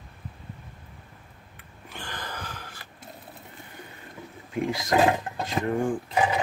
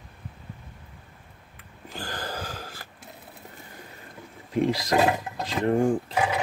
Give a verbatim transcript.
Piece of junk.